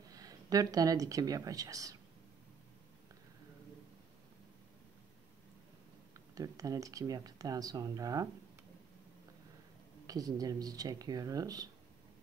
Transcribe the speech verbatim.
dört tane dikim yapacağız. dört tane dikim yaptıktan sonra iki zincirimizi çekiyoruz.